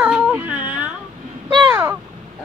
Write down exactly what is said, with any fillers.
Meow. Meow.